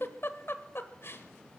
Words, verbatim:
(no speech)